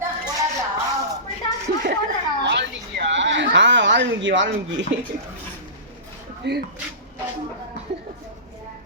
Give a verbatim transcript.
ஆ Valmiki Valmiki